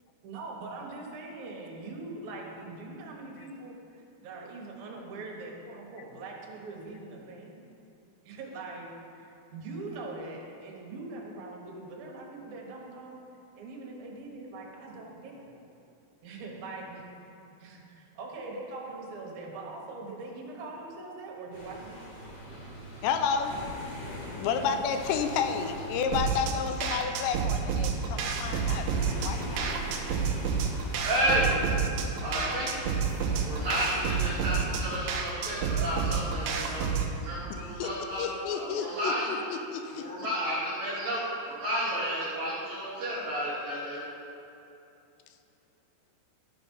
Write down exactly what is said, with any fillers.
No, but I'm just saying, you like, do you know how many people that are even unaware that quote unquote black Twitter is even a thing? Like, you know that, and you have a problem with it, but there are a lot of people that don't know, and even if they did, like, I don't care. Like, okay, they call themselves that, but also, did they even call themselves that, or do I? Hello. What about that T-Pain? Everybody thought there was somebody black one day. Come find out. Hey! I think we're not in the time to talk about something. We're not. We're not. I can let it know. We're not. But I'm so upset about it.